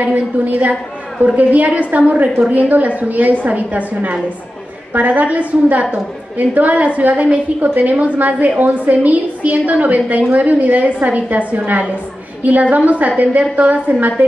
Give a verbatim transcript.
En Tunidad, porque diario estamos recorriendo las unidades habitacionales. Para darles un dato, en toda la Ciudad de México tenemos más de once mil ciento noventa y nueve unidades habitacionales y las vamos a atender todas en materia